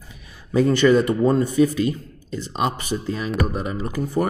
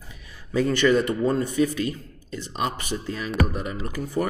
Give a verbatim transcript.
making sure that the one fifty is opposite the angle that I'm looking for.